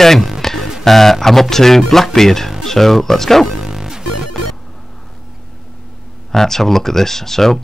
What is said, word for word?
game. Uh, I'm up to Blackbeard, so let's go. Let's have a look at this. So